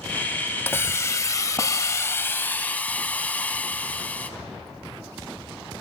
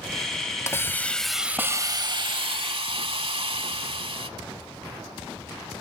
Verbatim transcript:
(no speech)